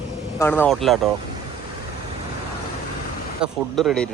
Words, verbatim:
കാണുന്ന ഹോട്ടലാട്ടോ. Food ready ആയിട്ടുണ്ട്.